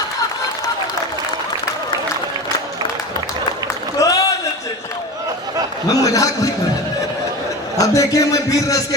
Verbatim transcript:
हम मजाक नहीं कर। अब देखिए मैं वीर रस के